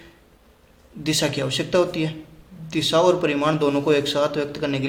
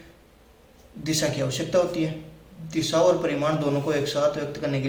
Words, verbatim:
दिशा की आवश्यकता होती है। दिशा और परिमाण दोनों को एक साथ व्यक्त करने के